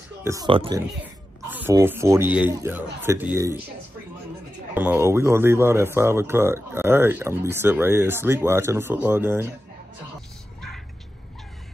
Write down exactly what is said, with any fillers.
It's fucking four forty-eight, yo, fifty-eight. Come on, oh, we gonna leave out at five o'clock. All right, I'm gonna be sitting right here sleep watching the football game.